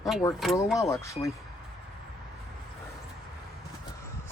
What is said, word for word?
That worked really well, actually.